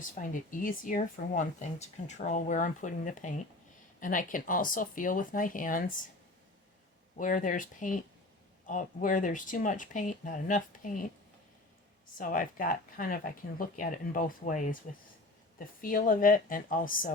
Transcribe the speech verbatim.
just find it easier, for one thing, to control where I'm putting the paint. And I can also feel with my hands where there's paint, uh, where there's too much paint, not enough paint. So I've got kind of, I can look at it in both ways, with the feel of it and also